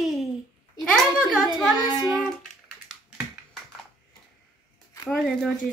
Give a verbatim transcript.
Eh, regarde, toi, mais ça. Oh, les dodges.